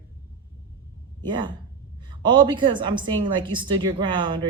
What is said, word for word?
Yeah. All because I'm saying like you stood your ground or